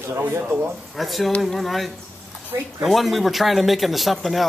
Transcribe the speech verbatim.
Is that all we got, the one? That's the only one I... The one we were trying to make into something else.